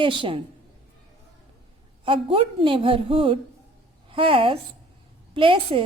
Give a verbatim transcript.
A good neighborhood has places